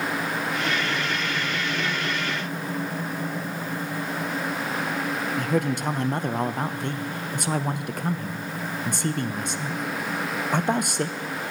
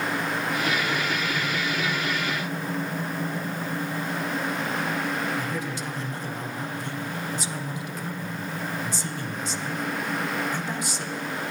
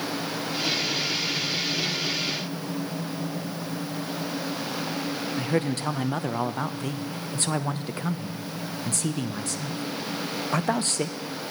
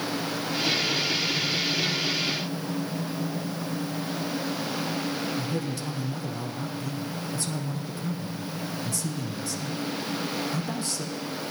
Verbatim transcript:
I heard him tell my mother all about thee, and so I wanted to come here and see thee myself. Art thou sick?